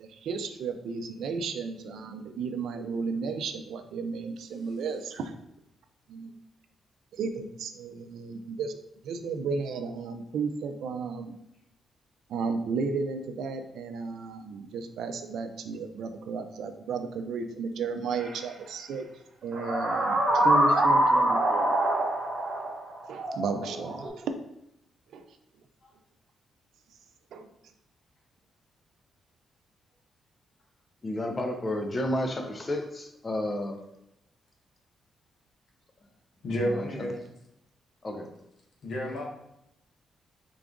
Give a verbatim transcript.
the history of these nations and the Edomite ruling nation, what their main symbol is. So, um, just just going to bring out a um, precept um, um, leading into that, and um, just pass it back to your brother Karat. Brother could read from the Jeremiah chapter six, and twenty-two and twenty-four. Baruch Shalom. You got about it for Jeremiah chapter six. Uh, Jeremiah chapter. Okay. Jeremiah.